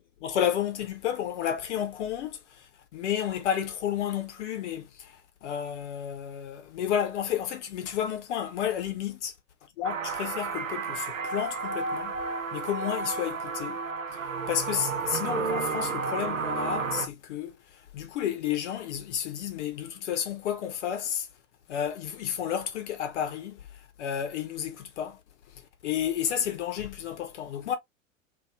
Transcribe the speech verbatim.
Entre la volonté du peuple, on, on l'a pris en compte, mais on n'est pas allé trop loin non plus, mais... Euh, mais voilà, en fait, en fait tu, mais tu vois mon point. Moi, à la limite, tu vois, je préfère que le peuple se plante complètement, mais qu'au moins il soit écouté. Parce que sinon, en France, le problème qu'on a, c'est que du coup, les, les gens, ils, ils se disent, mais de toute façon, quoi qu'on fasse, euh, ils, ils font leur truc à Paris euh, et ils nous écoutent pas. Et, et ça, c'est le danger le plus important. Donc moi,